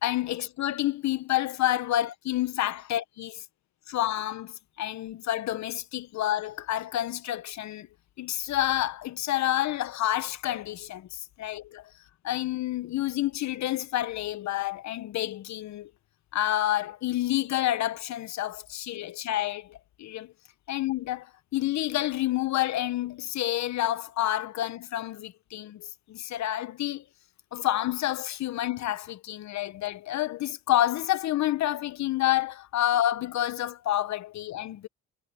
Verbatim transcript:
and exploiting people for work in factories, farms, and for domestic work or construction. It's uh, it's are all harsh conditions, like uh, in using children for labor and begging or illegal adoptions of chi- child, and illegal removal and sale of organ from victims. These are all the forms of human trafficking, like that. Uh, these causes of human trafficking are uh, because of poverty and